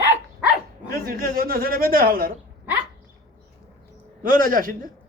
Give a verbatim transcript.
Kızın kız ondan sonra ben de havlarım. Ne olacak şimdi?